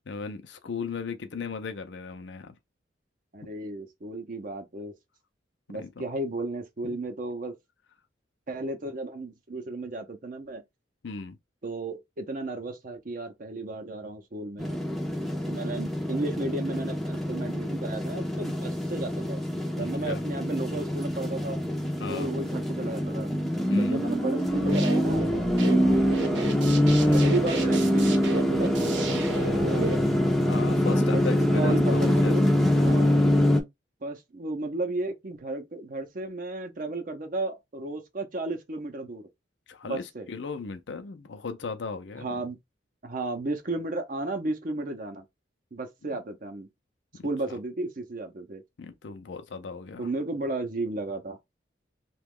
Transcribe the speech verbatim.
Even school में भी कितने मजे करते थे हमने यार। अरे स्कूल की बात, नहीं बस तो। क्या ही बोलने। स्कूल में तो बस पहले तो जब हम शुरू शुरू में जाता था ना मैं, हम्म। तो इतना नर्वस था कि यार पहली बार जा रहा हूँ स्कूल में। मैंने इंग्लिश मीडियम में मैंने अपना स्कूल में एडमिशन कराया था, तो बस से जाता था। वरना मैं अपने यहाँ पे लोकल स्कूल में पढ़ता था, तो हाँ। वो घर से चला जाता था। तो जब मैंने बड़े स्कूल में कराया ना, तो पहली बार फर्स्ट टाइम का एक्सपीरियंस तो बहुत है। फर्स्ट वो मतलब ये कि घर घर से मैं ट्रेवल करता था रोज का चालीस किलोमीटर दूर चालीस बस से। किलोमीटर बहुत ज्यादा हो गया हाँ। यार। हाँ, बीस किलोमीटर आना, बीस किलोमीटर जाना। बस से आते थे हम, स्कूल बस अच्छा। होती थी, इसी से जाते थे। ये तो बहुत ज्यादा हो गया। तो मेरे को बड़ा अजीब लगा था।